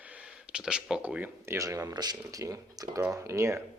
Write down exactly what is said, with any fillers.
czy też pokój, jeżeli mam roślinki, tylko nie